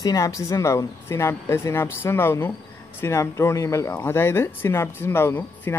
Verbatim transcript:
synapses ഉണ്ടാകുന്നു സിനാപ് synapses ഉണ്ടാകുന്നു സിനാപ്റ്റോണിയമൽ അതായത് സിനാപ്സിസ് ഉണ്ടാകുന്നു